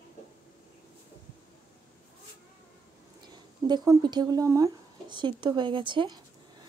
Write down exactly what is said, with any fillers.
দেখুন পিঠেগুলো আমার সিদ্ধ হয়ে গেছে।